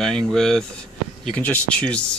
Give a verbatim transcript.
Going with, you can just choose